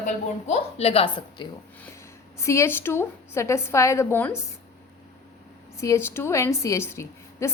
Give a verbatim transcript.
Double bond को लगा सकते हो। C H two satisfy the bonds C H two and C H three.